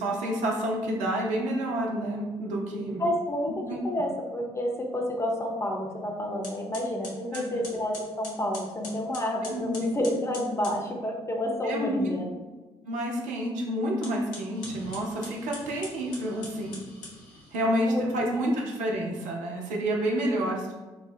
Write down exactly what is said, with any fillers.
Só a sensação que dá é bem melhor, né, do que Faz muita diferença, porque se fosse igual São Paulo que você tá falando, né, imagina, como vai ser esse lado de São Paulo, você não tem uma árvore pra você entrar debaixo pra ter uma É muito sombrinha. mais quente, muito mais quente, nossa, fica terrível, assim. Realmente te Muito faz muita diferença, né, seria bem melhor